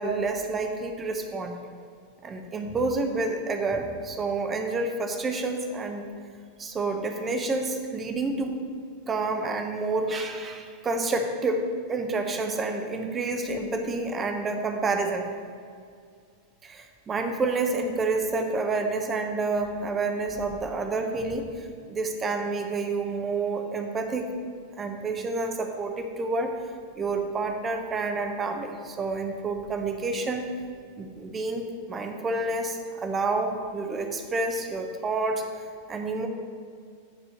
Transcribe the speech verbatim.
are less likely to respond. And impulsive with anger, so anger, frustrations, and so definitions leading to calm and more constructive interactions and increased empathy and uh, comparison. Mindfulness encourages self-awareness and uh, awareness of the other feeling. This can make you more empathic and patient and supportive toward your partner, friend, and family. So, improved communication, being mindfulness, allow you to express your thoughts and emotions